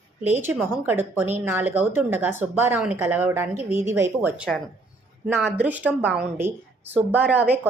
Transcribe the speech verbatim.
లేచి మొహం కడుక్కొని నాలుగవుతుండగా సుబ్బారావుని కలవడానికి వీధి వైపు వచ్చాను. నా అదృష్టం బావుండి సుబ్బారావే